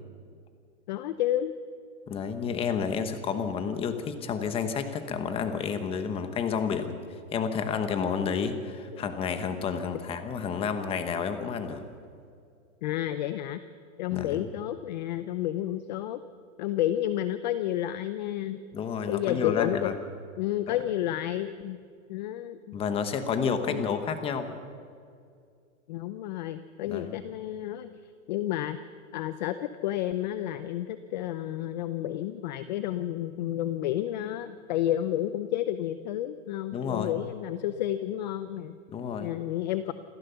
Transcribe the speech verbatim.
Có chứ. Đấy, như em là em sẽ có một món yêu thích trong cái danh sách tất cả món ăn của em, đấy là món canh rong biển. Em có thể ăn cái món đấy hàng ngày, hàng tuần, hàng tháng và hàng năm, ngày nào em cũng ăn được. À vậy hả? Rong Đấy. biển tốt nè, rong biển cũng tốt. Rong biển nhưng mà nó có nhiều loại nha. Đúng rồi, Bây nó có nhiều loại mà. Ừ, có nhiều loại. Đó. Và nó sẽ có nhiều cách nấu khác nhau. Đúng rồi, có nhiều cách nấu. Nhưng mà à, sở thích của em á, là em thích uh, rong biển. Ngoài cái rong, rong biển đó, tại vì rong biển cũng chế được nhiều thứ, không? Đúng rồi. Rong biển em làm sushi cũng ngon nè. Đúng rồi. À, em còn